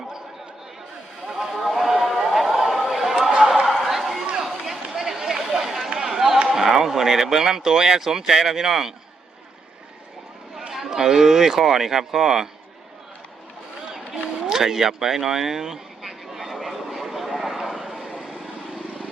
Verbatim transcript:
เอาคนนี้เดี๋ยวเบื้องลำตัวแอดสมใจแล้วพี่น้องเอ้ยข้อนี่ครับข้อขยับไปหน่อยนึง